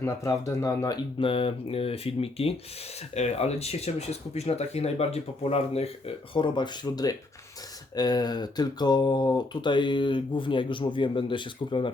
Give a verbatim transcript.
naprawdę na, na inne filmiki, ale dzisiaj chciałbym się skupić na takich najbardziej popularnych chorobach wśród ryb. Tylko tutaj głównie, jak już mówiłem, będę się skupiał na